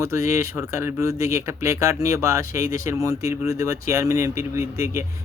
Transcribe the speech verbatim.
মতো যে সরকারের বিরুদ্ধে গিয়ে একটা প্লে কার্ড নিয়ে বা সেই দেশের মন্ত্রীর বিরুদ্ধে বা চেয়ারম্যান এমপির বিরুদ্ধে গিয়ে